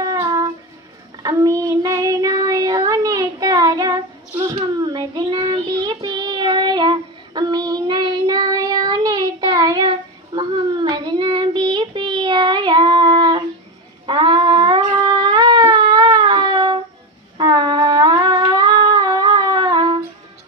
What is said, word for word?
আমিনার নয়নে তারা মুহাম্মদ নবী পিয়ারা আমিনার নয়নে তারা মুহাম্মদ নবী পিয়ারা আ